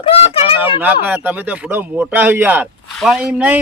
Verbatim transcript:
આવું ના કરે તમે તો બડો મોટા હો યાર પણ એમ નહીં